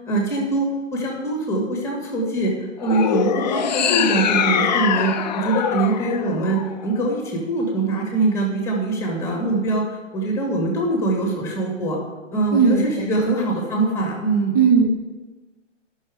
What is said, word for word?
呃，监督、互相督促、互相促进，那么一种互帮互助的这样一个氛围，我觉得可能对于我们能够一起共同达成一个比较理想的目标，我觉得我们都能够有所收获。嗯，我觉得这是一个很好的方法，嗯。嗯。